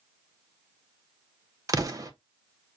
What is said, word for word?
(no speech)